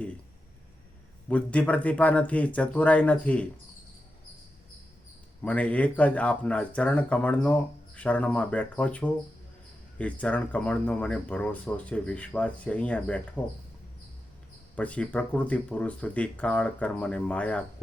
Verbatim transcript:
બુદ્ધિ પ્રતિભા નથી, ચતુરાઈ નથી. મને એક જ આપના ચરણ કમળનો શરણમાં બેઠો છું. એ ચરણ કમળનો મને ભરોસો છે, વિશ્વાસ છે. અહીંયા બેઠો પછી પ્રકૃતિ પુરુષ સુધી કાળ કર્મ અને માયા